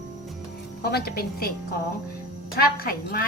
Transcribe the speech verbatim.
เพราะมันจะเป็นเศษของคราบไขมัน